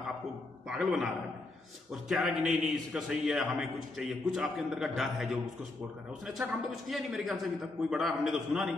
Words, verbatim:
आपको पागल बना रहा है और कह रहा है कि नहीं नहीं इसका सही है, हमें कुछ चाहिए, कुछ आपके अंदर का डर है जो उसको सपोर्ट कर रहा है। उसने अच्छा काम तो कुछ किया नहीं मेरे ख्याल से अभी तक, कोई बड़ा हमने तो सुना नहीं।